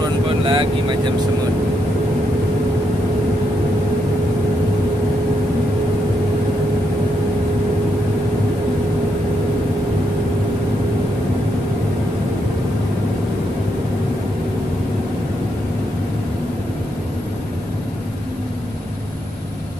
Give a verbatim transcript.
pun lagi macam semut.